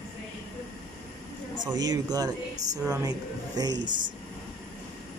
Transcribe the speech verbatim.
So here you got a ceramic vase.